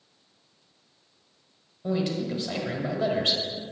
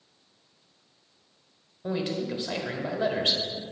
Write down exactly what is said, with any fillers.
Only to think of ciphering by letters.